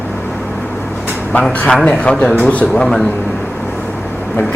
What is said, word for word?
บางครั้งเนี่ยเขาจะรู้สึกว่ามัน